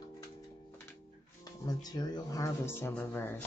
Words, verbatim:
Material harvest in reverse.